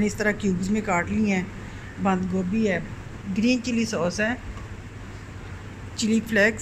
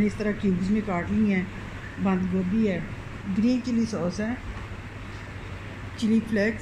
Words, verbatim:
इस तरह क्यूब्स में काट लिए हैं। बंद गोभी है, ग्रीन चिली सॉस है, चिली फ्लेक्स,